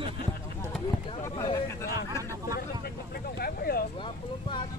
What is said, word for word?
dua puluh empat